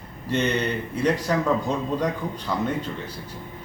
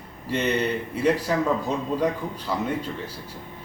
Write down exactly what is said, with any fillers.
যে ইলেকশন বা ভোট বোধহয় খুব সামনেই চলে এসেছে।